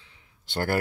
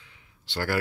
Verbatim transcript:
So I got